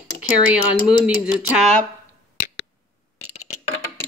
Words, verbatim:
Carry On Moon needs a top.